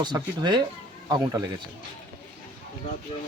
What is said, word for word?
Circuit হয়ে আগুনটা লেগেছে।